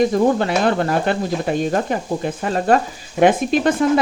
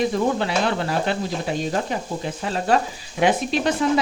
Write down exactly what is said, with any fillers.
ज़रूर बनाएं और बनाकर मुझे बताइएगा कि आपको कैसा लगा। रेसिपी पसंद